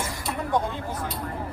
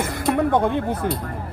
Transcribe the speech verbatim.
มันบอกว่ามีผู้ซื้อ